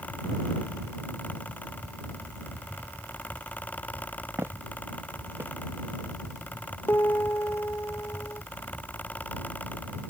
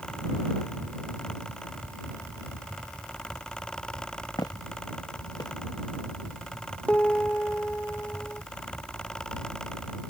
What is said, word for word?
(no speech)